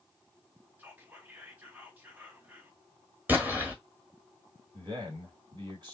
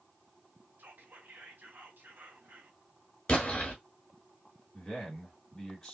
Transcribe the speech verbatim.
Then the